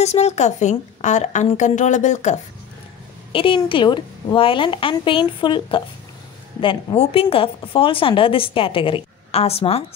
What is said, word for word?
Paroxysmal coughing or uncontrollable cough. It includes violent and painful cough. Then whooping cough falls under this category. Asthma,